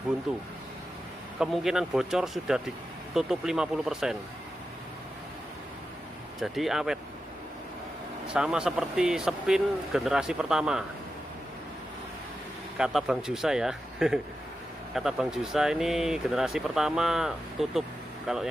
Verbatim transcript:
buntu. Kemungkinan bocor sudah ditutup lima puluh persen. Jadi awet. Sama seperti spin generasi pertama. Kata Bang Jusa ya. Kata Bang Jusa ini generasi pertama tutup. Kalau